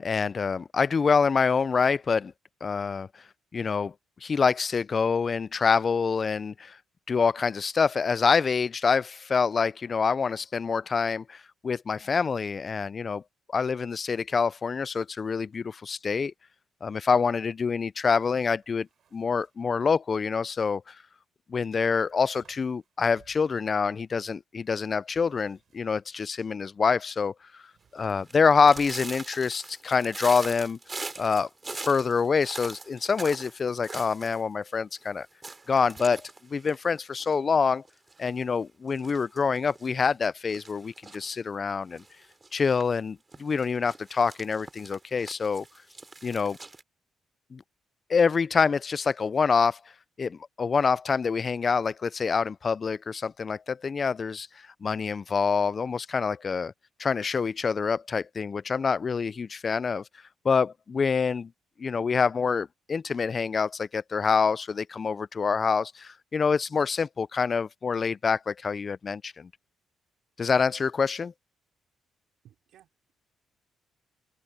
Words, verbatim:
and um, I do well in my own right, but uh, you know, he likes to go and travel and do all kinds of stuff. As I've aged, I've felt like, you know, I want to spend more time with my family, and you know, I live in the state of California, so it's a really beautiful state. Um, if I wanted to do any traveling, I'd do it more more local, you know. So when they're also too, I have children now, and he doesn't he doesn't have children. You know, it's just him and his wife. So uh, their hobbies and interests kind of draw them uh, further away. So s- in some ways, it feels like, oh man, well my friend's kind of gone. But we've been friends for so long, and you know, when we were growing up, we had that phase where we can just sit around and chill, and we don't even have to talk, and everything's okay. So you know, every time it's just like a one off, it a one off time that we hang out, like let's say out in public or something like that, then yeah, there's money involved, almost kind of like a trying to show each other up type thing, which I'm not really a huge fan of. But when, you know, we have more intimate hangouts like at their house, or they come over to our house, you know, it's more simple, kind of more laid back, like how you had mentioned. Does that answer your question? Yeah.